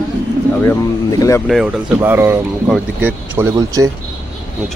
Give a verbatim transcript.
अभी हम निकले अपने होटल से बाहर और हमको दिख गए छोले कुलचे।